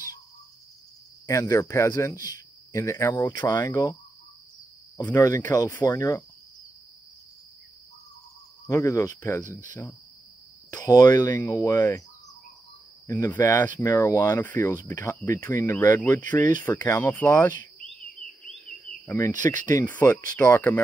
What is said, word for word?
and their peasants in the Emerald Triangle of Northern California. Look at those peasants, huh? Toiling away in the vast marijuana fields be between the redwood trees for camouflage. I mean, sixteen foot stalk of marijuana.